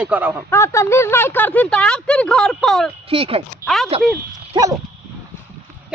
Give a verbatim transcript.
करब हम। हां तो निर्णय करथिन तो आब तीन घर पर। ठीक है आप चलो।